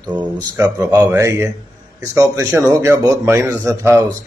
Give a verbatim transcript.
तो उसका प्रभाव है ये। इसका ऑपरेशन हो गया, बहुत माइनर सा था उसका।